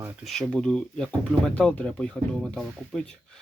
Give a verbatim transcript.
То ще буду, як куплю метал, треба поїхати нового металу купити.